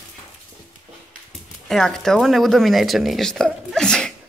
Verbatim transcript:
Jak to? Ne udo mi neće ništa.